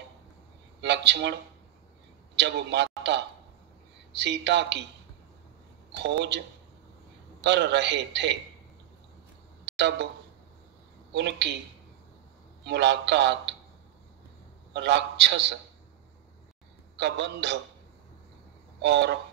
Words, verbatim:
लक्ष्मण जब माता सीता की खोज कर रहे थे तब उनकी मुलाकात राक्षस कबंध और